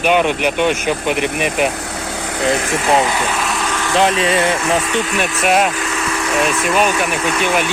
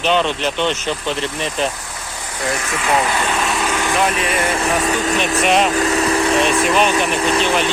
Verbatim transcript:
удару для того, щоб подрібнити цю палку. Далі наступне це сівалка не хотіла